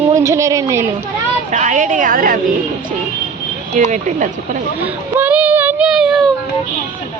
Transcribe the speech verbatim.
మూడించలేరే నేను తాగేటి కాదురా అవి ఇది పెట్టిందా చెప్పరా మరి అన్యాయం